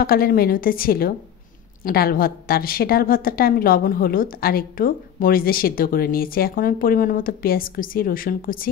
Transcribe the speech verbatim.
সকালের মেনুতে ছিল ডাল ভর্তা। আর সে ডাল ভর্তাটা আমি লবণ হলুদ আর একটু মরিচ দিয়ে সিদ্ধ করে নিয়েছি। এখন আমি পরিমাণ মতো পেঁয়াজ কুচি, রসুন কুচি